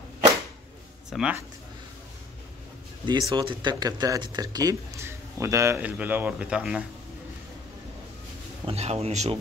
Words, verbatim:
سمحت. دي صوت التكه بتاعه التركيب، وده البلاور بتاعنا، ونحاول نشوف